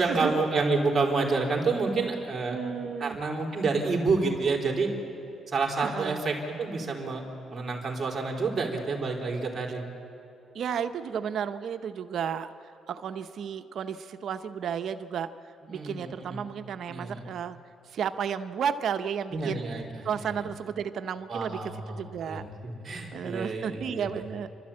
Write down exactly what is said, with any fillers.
Yang kamu yang ibu kamu ajarkan tuh mungkin, eee, karena mungkin dari ibu gitu ya, jadi salah satu Heeh. efek itu bisa me menenangkan suasana juga gitu ya, balik lagi ke tadi. Ya itu juga benar, mungkin itu juga, eee, kondisi kondisi situasi budaya juga bikin ya, Mhm terutama mungkin karena yang mhm, masak, iya. eee, siapa yang buat kali ya, yang Iya bikin iya iya iya. suasana tersebut jadi tenang, mungkin lebih ke situ Oh, juga. oke. Iya Terus iya iya iya. iya bener.